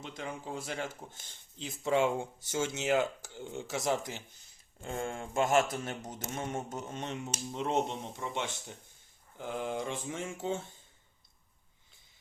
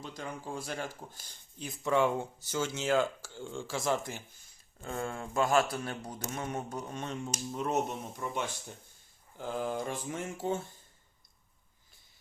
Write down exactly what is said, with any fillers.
робити ранкову зарядку і вправу. Сьогодні я казати багато не буду. Ми, ми робимо, пробачте, розминку.